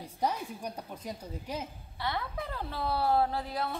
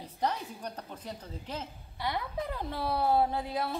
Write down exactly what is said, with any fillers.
¿Está? ¿Y cincuenta por ciento de qué? Ah, pero no, no digamos